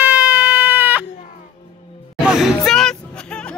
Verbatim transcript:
Sus!